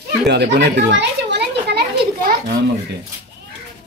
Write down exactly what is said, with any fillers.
அதை போன எடுத்துக்கலாம். ஆமா கிட்டே